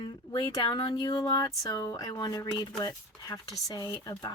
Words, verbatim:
weigh down on you a lot, so I want to read what I have to say about